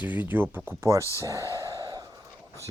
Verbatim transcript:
Видео покупаться.